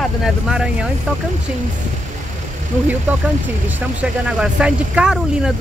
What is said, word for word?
Né, do Maranhão e Tocantins, no Rio Tocantins. Estamos chegando agora, saindo de Carolina do